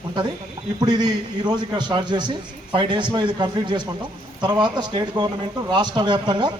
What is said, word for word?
ఉంటుంది. ఇప్పుడు ఇది ఈ రోజు ఇక్కడ స్టార్ట్ చేసి ఫైవ్ డేస్లో ఇది కంప్లీట్ చేసుకుంటాం. తర్వాత స్టేట్ గవర్నమెంట్ రాష్ట్ర వ్యాప్తంగా